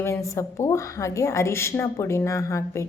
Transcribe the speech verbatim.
ಬೇವಿನ ಸೊಪ್ಪು ಹಾಗೆ ಅರಿಶಿನ ಪುಡಿನ ಹಾಕಿಬಿಟ್ಟು